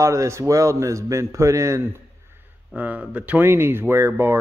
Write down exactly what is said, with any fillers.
A lot of this welding has been put in uh, between these wear bars.